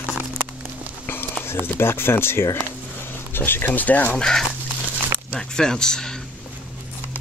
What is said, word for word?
There's the back fence here. So she comes down, back fence.